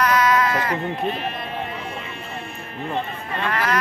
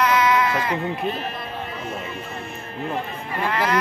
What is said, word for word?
Faz com ronqueiro? Não.